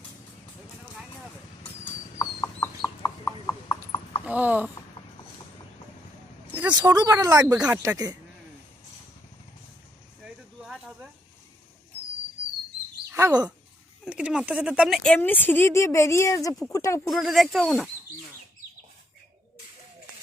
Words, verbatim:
ও এটা সরু পাটা লাগবে ঘাটটাকে। হ্যাঁ গো কিছু মাথা সাথে তার মানে এমনি সিঁড়ি দিয়ে বেরিয়ে যে পুকুরটাকে পুরোটা দেখতে পাবো না।